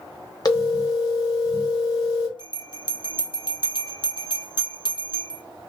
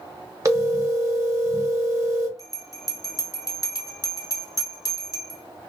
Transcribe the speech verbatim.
(no speech)